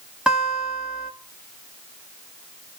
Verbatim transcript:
(no speech)